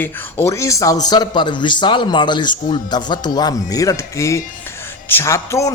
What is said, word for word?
और इस अवसर पर विशाल मॉडल स्कूल दफतुआ मेरठ के छात्रों